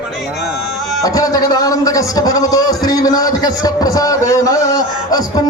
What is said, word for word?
అఖిల జగదానంద కష్ట భగవతో శ్రీ వినాయక కష్ట ప్రసాదేన అస్మిన్